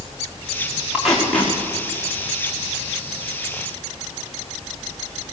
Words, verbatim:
(no speech)